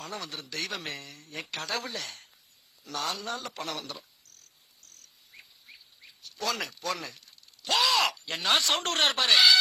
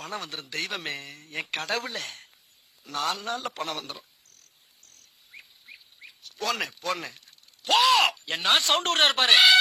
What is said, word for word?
பணம் வந்துடும் தெய்வமே, என் கடவுளே. நாலு நாள்ல பணம் வந்துடும். போனே போனே போ. என்ன சவுண்ட் விடுறாரு பாரு.